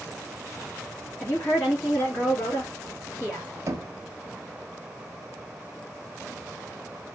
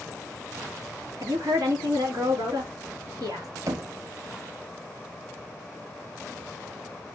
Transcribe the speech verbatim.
Have you heard anything of that girl, Rhoda? Yeah.